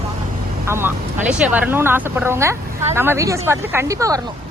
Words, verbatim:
ஆமா, மலேசியா வரணும்னு ஆசைப்படுறவங்க நம்ம வீடியோஸ் பார்த்துட்டு கண்டிப்பா வரணும்.